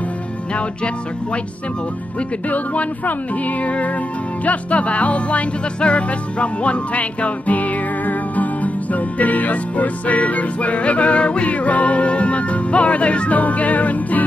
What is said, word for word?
Now jets are quite simple, we could build one from here. Just a valve line to the surface from one tank of beer. So pity us poor sailors wherever we roam, for there's no guarantee